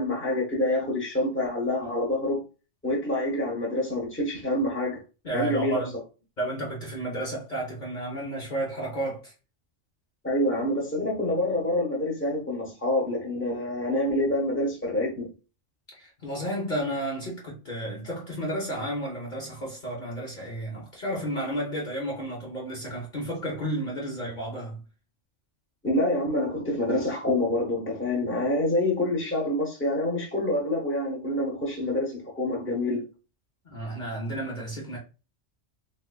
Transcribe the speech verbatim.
اهم حاجه كده ياخد الشنطه يعلقها على ظهره ويطلع يجري على المدرسه، ما بتشيلش اهم حاجه. ايام يعني جميله عمر، بصراحه. لو انت كنت في المدرسة بتاعتي كنا عملنا شوية حركات. ايوه يا عم، بس احنا كنا بره بره المدارس يعني، كنا اصحاب، لكن آه، هنعمل ايه بقى، المدارس فرقتنا. والله صحيح، انت انا نسيت، كنت انت كنت في مدرسة عام ولا مدرسة خاصة ولا مدرسة ايه؟ انا ما كنتش اعرف المعلومات ديت ايام ما كنا طلاب لسه، كان كنت مفكر كل المدارس زي بعضها. لا يا عم، انا كنت في مدرسه حكومه برضه، انت فاهم، آه، زي كل الشعب المصري يعني، او مش كله، اغلبه يعني، كلنا بنخش المدارس الحكومه الجميله. احنا عندنا مدرستنا